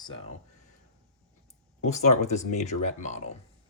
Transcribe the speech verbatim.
So we'll start with this majorette model.